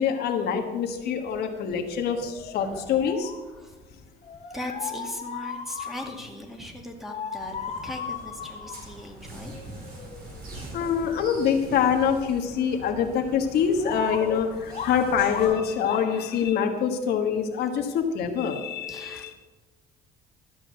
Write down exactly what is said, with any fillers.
A light mystery or a collection of short stories? That's a smart strategy. I should adopt that. What kind of mysteries do you enjoy? Uh, I'm a big fan of you see Agatha Christie's, uh, you know, her pirates, or you see Marple stories are just so clever.